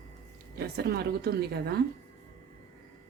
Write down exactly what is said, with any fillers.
ఎసరు మరుగుతుంది కదా,